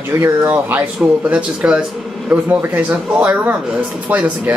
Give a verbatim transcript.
junior year of high school, but that's just because it was more of a case of, oh, I remember this, let's play this again.